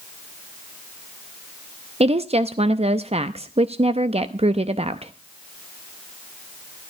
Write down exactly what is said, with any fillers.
It is just one of those facts which never get brooded about.